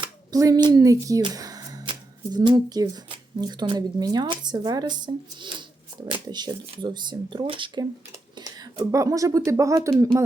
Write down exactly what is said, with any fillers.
племінників, внуків ніхто не відміняв, це вересень. Давайте ще зовсім трошки. Може бути багато маленьких.